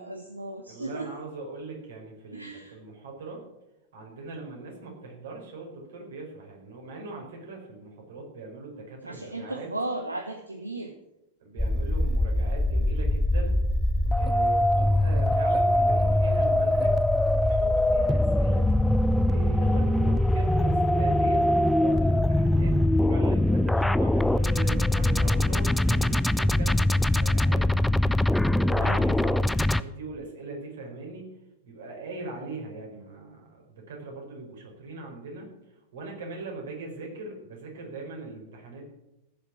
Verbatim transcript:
بس والله أنا عاوز أقول لك يعني في ال- في المحاضرة عندنا لما الناس ما بتحضرش هو الدكتور بيفرح يعني إنه- مع إنه على فكرة في المحاضرات بيعملوا الدكاترة عشان انتوا مراجعات، كبار عدد كبير. بيعملوا مراجعات جميلة جدا إنه فيها فعلا بياخدوا فيها المنهج دي والأسئلة دي فاهماني، بيبقى قايل عليها يعني مع الدكاترة برضو بيبقوا شاطرين عندنا. وأنا كمان لما باجي أذاكر بذاكر دايما الامتحانات